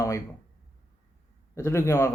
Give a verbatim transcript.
নামাইব। এতটুকু আমার